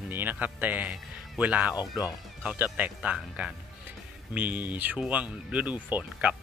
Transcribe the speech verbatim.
นี้นะครับแต่เวลาออกดอกเขาจะแตกต่างกันมีช่วงฤดูฝนกับ